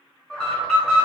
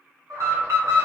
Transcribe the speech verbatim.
(no speech)